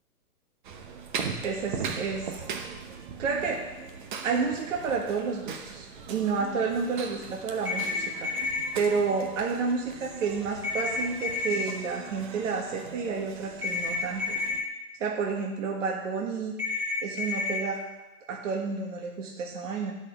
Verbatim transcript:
Ese es, es, creo que hay música para todos los gustos y no a todo el mundo le gusta toda la música, pero hay una música que es más fácil de que la gente la acepte y hay otra que no tanto. O sea, por ejemplo, Bad Bunny, eso no pega, a todo el mundo no le gusta esa vaina.